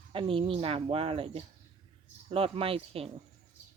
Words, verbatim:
อันนี้มีนามว่าอะไรเนี่ยรอดไหม้แข็ง